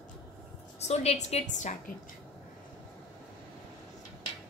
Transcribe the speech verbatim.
So let's get started.